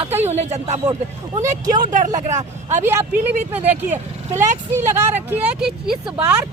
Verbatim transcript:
वाकई उन्हें जनता वोट दे, उन्हें क्यों डर लग रहा? अभी आप पीलीभीत में देखिए फ्लैक्स ही लगा रखी है कि इस बार